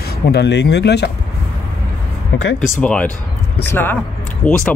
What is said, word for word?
Und dann legen wir gleich ab. Okay? Bist du bereit? Bist Klar. Du bereit? Oster